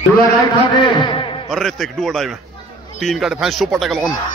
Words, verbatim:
Red Tech do a dive. Teen got a fan super tackle on.